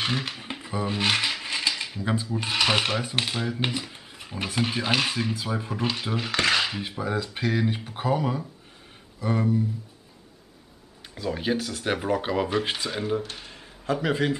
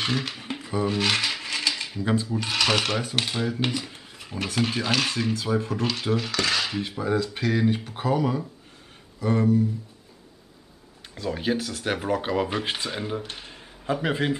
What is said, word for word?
Ähm, ein ganz gutes Preis-Leistungs-Verhältnis. Und das sind die einzigen zwei Produkte, die ich bei L S P nicht bekomme. Ähm, so, jetzt ist der Vlog aber wirklich zu Ende. Hat mir auf jeden Fall